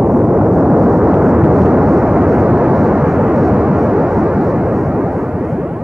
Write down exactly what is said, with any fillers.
(no speech)